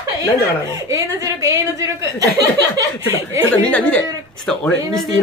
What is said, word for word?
なんで笑うの？永遠のじゅうろく、永遠のじゅうろく。ちょっと、ちょっとみんな見て。ちょっと俺見せていいの？